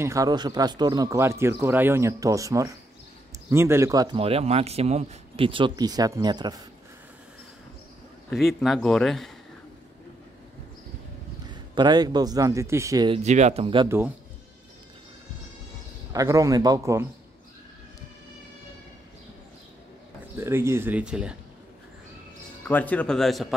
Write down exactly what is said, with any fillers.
Хорошую просторную квартирку в районе Тосмор, недалеко от моря, максимум пятьсот пятьдесят метров. Вид на горы. Проект был сдан в две тысячи девятом году. Огромный балкон. Дорогие зрители, квартира продается по